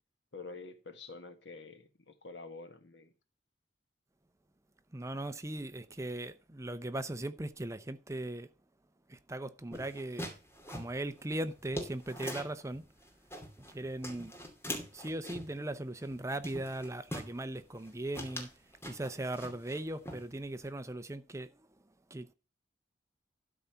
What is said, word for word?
pero hay personas que no colaboran, men. No, no, sí, es que lo que pasa siempre es que la gente está acostumbrada a que, como es el cliente, siempre tiene la razón, quieren sí o sí tener la solución rápida, la, la que más les conviene, quizás sea error de ellos, pero tiene que ser una solución que, que